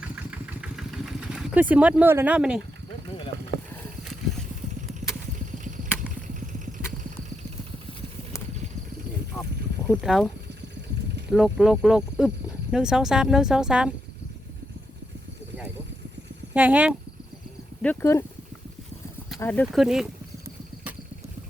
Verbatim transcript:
คือสิมดมือแล้วเนาะมันนี่ขุดเอาลกลกลกอึบหนึ่งสองสามหนึ่งสองสามใหญ่แห้งดึกขึ้นอ่ะดึกขึ้นอีก